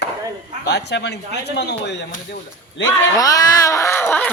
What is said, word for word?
બાદશાહ પણ પીચમાં ન હોય મને તેવું લે. વાહ વાહ વાહ.